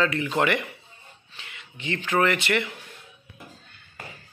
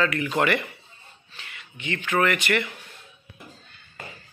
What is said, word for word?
Deal করে। Gift রয়েছে।